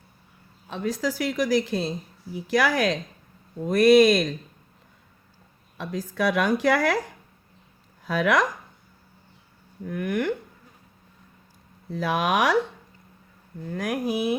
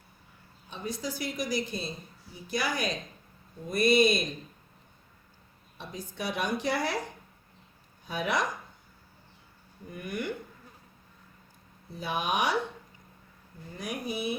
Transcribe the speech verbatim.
अब इस तस्वीर को देखें, ये क्या है? व्हेल। अब इसका रंग क्या है? हरा, हम्म लाल नहीं,